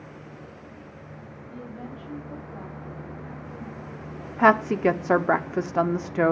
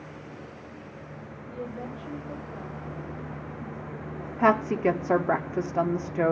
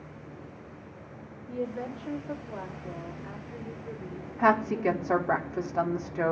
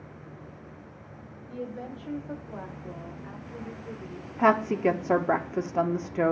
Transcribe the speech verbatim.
Patsy gets our breakfast on the stove.